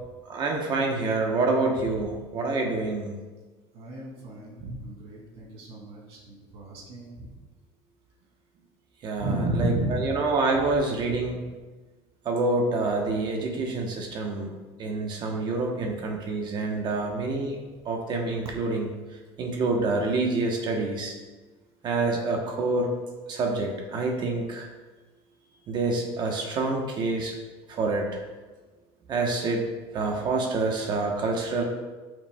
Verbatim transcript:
I'm fine here. What about you? What are you doing? I am fine. I'm great. Thank you so much. Thank you for asking. Yeah, like uh, you know, I was reading about uh, the education system in some European countries, and uh, many of them, including include uh, religious studies as a core subject. I think there's a strong case for it, as it uh, fosters uh, cultural